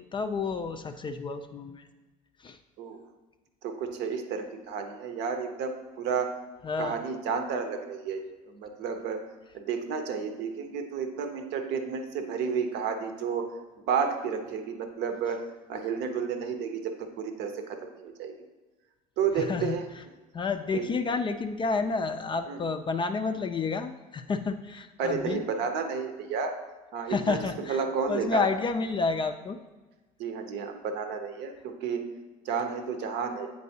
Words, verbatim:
तब वो सक्सेस हुआ उस मूवमेंट। तो कुछ इस तरह की कहानी है यार, एकदम पूरा हाँ कहानी जानदार लग रही है। मतलब देखना चाहिए, देखेंगे तो एकदम इंटरटेनमेंट से भरी हुई कहानी जो बात के रखेगी, मतलब हिलने डुलने नहीं देगी जब तक पूरी तरह से खत्म नहीं हो जाएगी। तो देखते हैं। हाँ एक देखिएगा, लेकिन क्या है ना, आप हम्म, बनाने मत लगिएगा। अरे अभी नहीं, बनाना नहीं भैया। हाँ, इतना रिस्क भला कौन उसमें लेगा। आइडिया मिल जाएगा आपको। जी हाँ, जी हाँ, बनाना नहीं है, क्योंकि जान है तो जहान है।